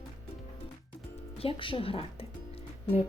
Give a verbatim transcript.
Як же грати?